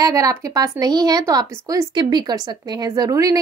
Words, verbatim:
अगर आपके पास नहीं है तो आप इसको स्किप भी कर सकते हैं, ज़रूरी नहीं